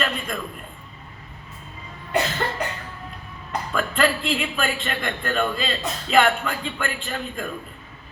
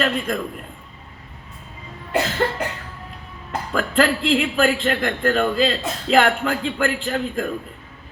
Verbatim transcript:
भी करोगे, पत्थर की ही परीक्षा करते रहोगे या आत्मा की परीक्षा भी करोगे।